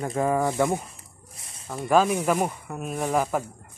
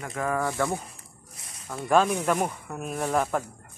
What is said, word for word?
Nagadamo. Ang daming damo ang lalapad.